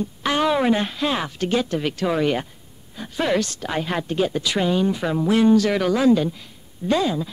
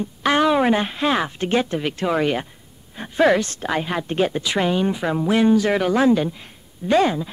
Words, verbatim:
an hour and a half to get to Victoria. First, I had to get the train from Windsor to London. Then